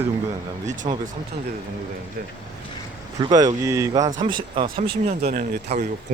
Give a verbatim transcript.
정도 된다. 이천오백, 삼천 세대 정도 되는데 불과 여기가 한 삼십, 아, 삼십 년 전에는 다 이거